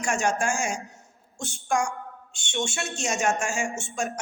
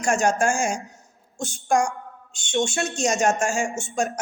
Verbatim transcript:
लिखा जाता है उसका शोषण किया जाता है, उस पर